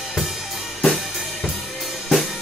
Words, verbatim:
(no speech)